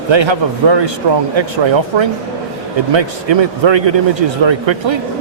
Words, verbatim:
They have a very strong X-ray offering. It makes very good images very quickly.